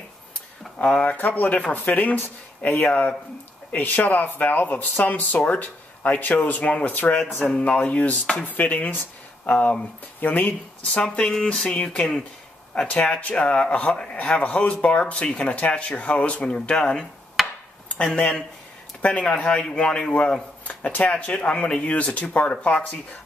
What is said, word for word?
Uh, a couple of different fittings. A, uh, a shutoff valve of some sort. I chose one with threads, and I'll use two fittings. Um, you'll need something so you can attach, uh, a, have a hose barb so you can attach your hose when you're done. And then, depending on how you want to uh, attach it, I'm going to use a two-part epoxy.